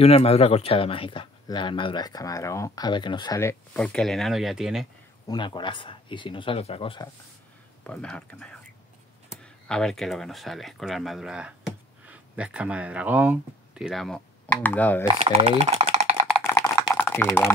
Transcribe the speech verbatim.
Y una armadura colchada mágica. La armadura de escamadragón. A ver qué nos sale. Porque el enano ya tiene una coraza. Y si no sale otra cosa, pues mejor que mejor. A ver qué es lo que nos sale con la armadura de escama de dragón. Tiramos un dado de seis. Y vamos.